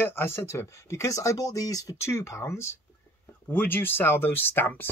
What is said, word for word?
I said to him, because I bought these for two pounds, would you sell those stamps